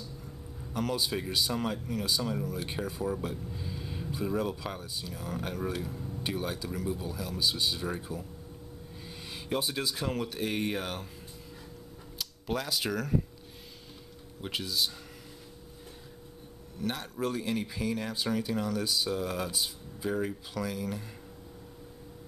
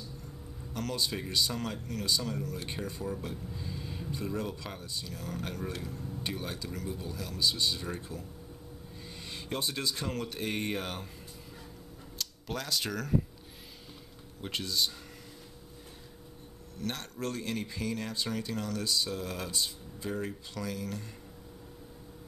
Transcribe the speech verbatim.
On most figures, some I, you know, some I don't really care for, but for the Rebel pilots, you know, I really do like the removable helmets, which is very cool. It also does come with a uh, blaster, which is not really any paint apps or anything on this. Uh, it's very plain.